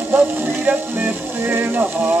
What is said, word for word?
the freedom lives in the heart.